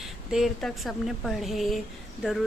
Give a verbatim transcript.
देर तक सबने पढ़े, दरूद